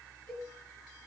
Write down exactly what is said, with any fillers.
(no speech)